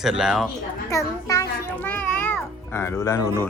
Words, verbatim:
เสร็จแล้วถึงตาคิวมาแล้วอ่าดูแล้วหนูหนู